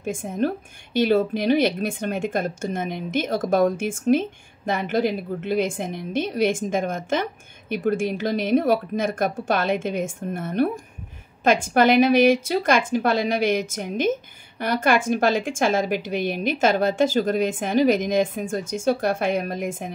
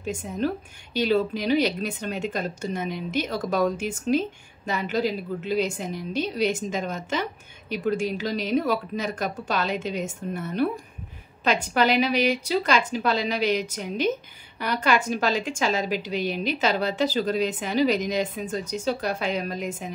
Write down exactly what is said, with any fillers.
వేసాను. ఈ లోపు నేను ఎగ్ మిశ్రమం అయితే కలుపుతున్నానండి. ఒక బౌల్ తీసుకుని దాంట్లో రెండు గుడ్లు వేసానండి. వేసిన తర్వాత ఇప్పుడు దీంట్లో నేను ఒకటిన్నర కప్పు పాలైతే వేస్తున్నాను. పచ్చి పాలైనా వేయచ్చు, కాచిన పాలైనా వేయచ్చు అండి. కాచిన పాలు అయితే చల్లారబెట్టి వేయండి. తర్వాత షుగర్ వేసాను. వెనిలా ఎసెన్స్ వచ్చేసి ఒక ఫైవ్ ఎంఎల్ వేసాను.